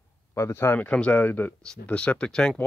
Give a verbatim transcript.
by the time it comes out of the, the septic tank